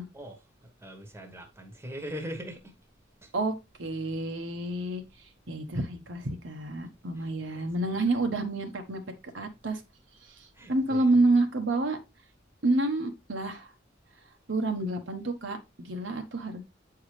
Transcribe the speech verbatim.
Oh, eh, bisa delapan sih. Oke. Ya itu ikhlas sih Kak. Lumayan. Menengahnya udah mepet-mepet ke atas. Kan kalau Iya. menengah ke bawah enam lah. Luram delapan tuh Kak. Gila tuh harga.